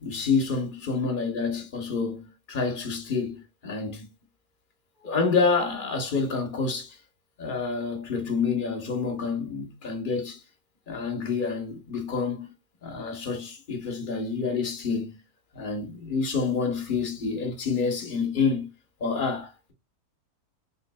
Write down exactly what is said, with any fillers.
you see some someone like that also try to steal, and anger as well can cause uh, kleptomania. Someone can can get angry and become uh, such a person that usually steal. And if someone feels the emptiness in him or her,